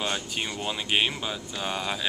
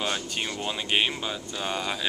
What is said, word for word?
Uh, team won the game, but uh,